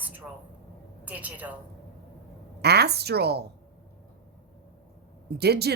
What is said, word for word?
Astral. Digital. Astral. Digital.